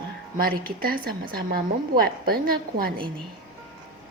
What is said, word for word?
Mari kita sama-sama membuat pengakuan ini.